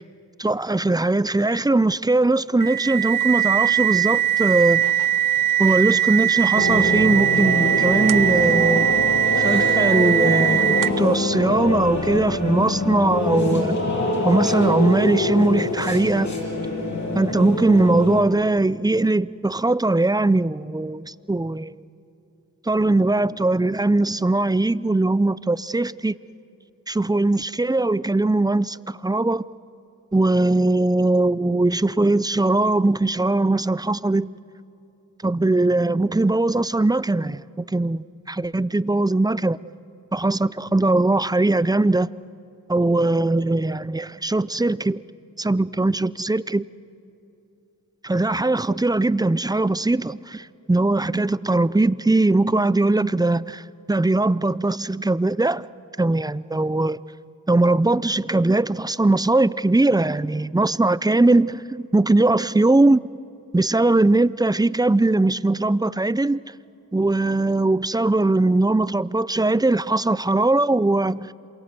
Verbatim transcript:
توقف الحاجات في الاخر. المشكله اللوس كونكشن انت ممكن ما تعرفش بالظبط آه، هو اللوس كونكشن حصل فين. ممكن كمان آه، فجأة ال- بتوع الصيانة أو كده في المصنع، أو أو مثلا عمال يشموا ريحة حريقة، فأنت ممكن الموضوع ده يقلب بخطر يعني، و- ويضطر إن بقى بتوع الأمن الصناعي يجوا اللي هم بتوع السيفتي يشوفوا إيه المشكلة ويكلموا مهندس الكهرباء و- ويشوفوا إيه الشرارة. ممكن شرارة مثلا حصلت، طب ال- ممكن يبوظ أصلا المكنة يعني، ممكن الحاجات دي تبوظ المكنة لو حصلت لا قدر الله حريقة جامدة، أو آه، يعني شورت سيركت، تسبب كمان شورت سيركت. فده حاجة خطيرة جدا، مش حاجة بسيطة. إن هو حكاية التربيط دي ممكن واحد يقول لك ده ده بيربط بس الكابلات، لا. طب يعني لو لو ما ربطتش الكابلات هتحصل مصايب كبيرة يعني. مصنع كامل ممكن يقف في يوم بسبب إن أنت في كابل مش متربط عدل، و- وبسبب إن هو متربطش عدل حصل حرارة